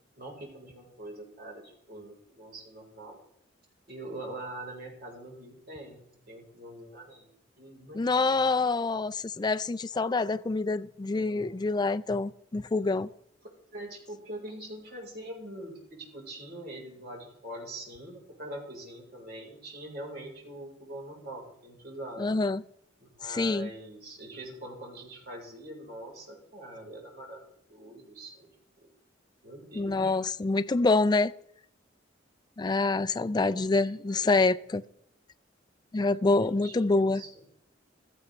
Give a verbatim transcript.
Não fica a mesma coisa, cara, tipo, não assim, normal. E lá na minha casa no Rio tem, tem um fogãozinho lá dentro. Nossa, você deve sentir saudade da comida de, de lá, então, no fogão. É, tipo, pior que a gente não fazia muito, porque, tipo, tinha ele lá de fora, sim, por causa da cozinha também, tinha realmente o fogão normal que a gente usava. Aham. Sim. Mas, de vez em quando, quando a gente fazia, nossa, cara, era maravilhoso, assim, tipo, meu Deus. Nossa, muito bom, né? Ah, saudades da- dessa época. Era bo- muito boa. Isso.